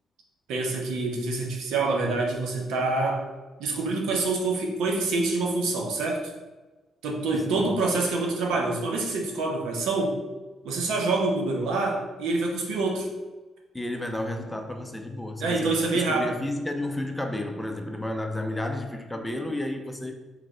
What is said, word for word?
Pensa que inteligência artificial, na verdade, você está descobrindo quais são os coefi- coeficientes de uma função, certo? Então, to- todo o processo que é muito trabalhoso. Uma vez que você descobre quais são, você só joga um número lá e ele vai cuspir outro. E ele vai dar o resultado para você de boa. Se É, você então isso é bem descobrir a rápido. física de um fio de cabelo, por exemplo, ele vai analisar milhares de fios de cabelo e aí você